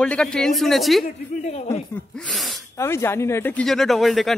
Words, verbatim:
double decker train শুনেছি, আমি জানি না এটা কি জন্য ডবল ডেকার